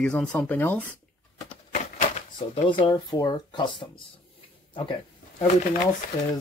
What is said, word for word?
these on something else. So those are for customs. Okay, everything else is